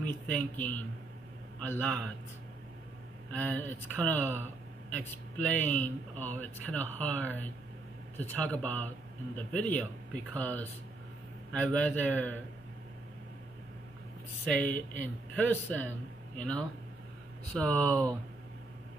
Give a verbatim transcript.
me thinking a lot, and it's kind of explain or it's kind of hard to talk about in the video, because I rather say in person, you know. So